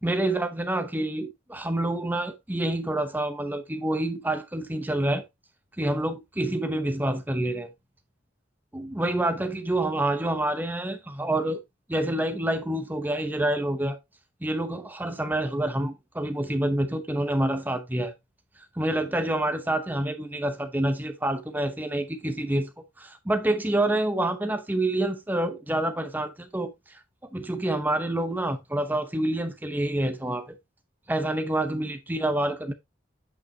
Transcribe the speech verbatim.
मेरे हिसाब से ना कि हम लोग ना यही थोड़ा-सा मतलब कि वही आजकल सीन चल रहा है कि हम लोग किसी पे भी विश्वास कर ले रहे हैं। वही बात है कि जो हम हाँ, जो हमारे हैं और जैसे लाइक लाइक रूस हो गया, इज़राइल हो गया, ये लोग हर समय अगर हम कभी मुसीबत में थे तो इन्होंने हमारा साथ दिया है। तो मुझे लगता है जो हमारे साथ हैं हमें भी उन्हीं का साथ देना चाहिए, फालतू में ऐसे नहीं कि किसी देश को। बट एक चीज़ और है वहाँ पे ना सिविलियंस अ, ज़्यादा परेशान थे तो चूँकि हमारे लोग ना थोड़ा-सा सिविलियंस के लिए ही गए थे वहाँ पे। ऐसा नहीं कि वहाँ की मिलिट्री या वार करने